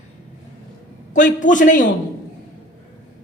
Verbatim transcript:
कोई पूछ नहीं होगी।